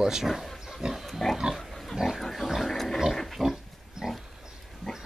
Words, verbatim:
watching.